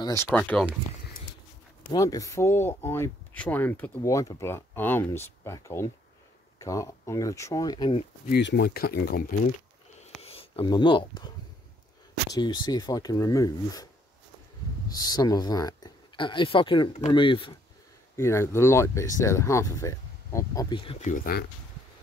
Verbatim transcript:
Let's crack on. Right, before I try and put the wiper arms back on the car, I'm going to try and use my cutting compound and my mop to see if I can remove some of that. Uh, if I can remove, you know, the light bits there, the half of it, I'll, I'll be happy with that.